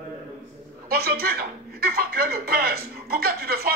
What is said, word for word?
Aujourd'hui, là, il faut créer le buzz pour que tu ne sois